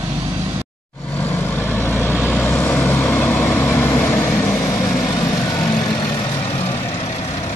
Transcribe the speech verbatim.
(no speech)